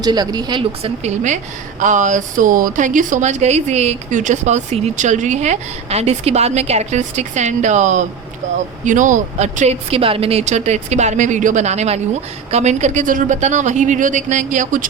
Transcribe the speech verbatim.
जो लग रही है लुक्स एंड फील में। So thank you so much guys. ये एक फ्यूचर स्पाउस सीरीज चल रही है एंड इसके बाद मैं characteristics and you know traits के बारे में, नेचर ट्रेट्स के बारे में वीडियो बनाने वाली हूँ। कमेंट करके ज़रूर बताना वही वीडियो देखना है कि या कुछ